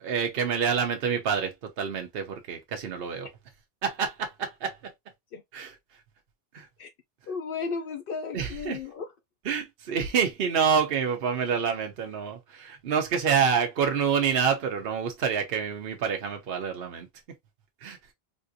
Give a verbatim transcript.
eh, que me lea la mente de mi padre, totalmente, porque casi no lo veo. Bueno, pues cada quien, ¿no? Sí, no, que mi papá me lea la mente, no. No es que sea cornudo ni nada, pero no me gustaría que mi, mi pareja me pueda leer la mente.